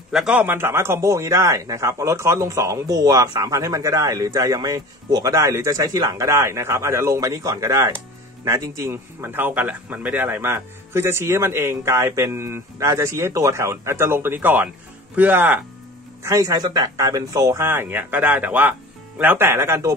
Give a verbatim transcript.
แล้วก็มันสามารถคอมโบอย่างนี้ได้นะครับลดคอสลงสองบวก สามพัน ให้มันก็ได้หรือจะยังไม่บวกก็ได้หรือจะใช้ทีหลังก็ได้นะครับอาจจะลงไปนี้ก่อนก็ได้นะจริงๆมันเท่ากันแหละมันไม่ได้อะไรมากคือจะชี้ให้มันเองกลายเป็นอาจจะชี้ให้ตัวแถวอาจจะลงตัวนี้ก่อนเพื่อให้ใช้สแต็กกลายเป็นโซห้าอย่างเงี้ยก็ได้แต่ว่าแล้วแต่ละกันตัว